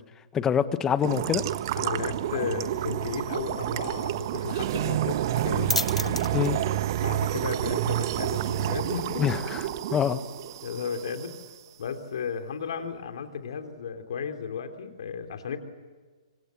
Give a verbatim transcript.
انت جربت تلعبهم او كده؟ لعبت الجديد قوي. مم. اه زي ما بيتقال. بس الحمد لله عمل- عملت جهاز كويس دلوقتي عشان